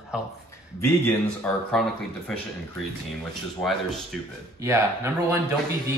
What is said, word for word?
health. Vegans are chronically deficient in creatine, which is why they're stupid. Yeah, number one, don't be vegan.